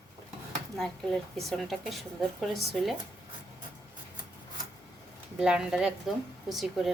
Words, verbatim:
নারকেলের পিছনটাকে সুন্দর করে ছুলে ব্লেন্ডারে একদম কুচি করে